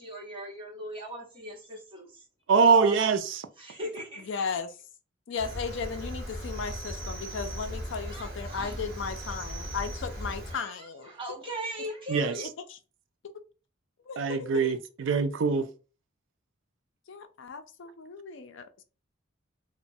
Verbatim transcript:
Your, your, your Louis. I want to see your systems. Oh, yes. Yes. Yes, A J, then you need to see my system because let me tell you something. I did my time. I took my time. Okay. Yes. I agree. Very cool. Yeah, absolutely.